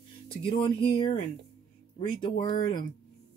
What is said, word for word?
to get on here and read the word and